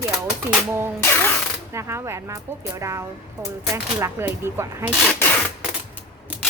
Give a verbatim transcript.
เดี๋ยวสี่โมงนะคะแหวนมาปุ๊บเดี๋ยวดาวโทรแจ้งคือรักเลยดีกว่าให้เช็ค